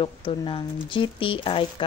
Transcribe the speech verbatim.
produkto ng G T I